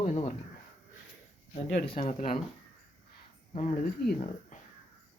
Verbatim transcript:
എന്ന് പറയും. അതിൻ്റെ അടിസ്ഥാനത്തിലാണ് നമ്മളിത് ചെയ്യുന്നത്.